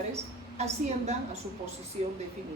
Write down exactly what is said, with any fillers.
Haciendan a su posición definitiva.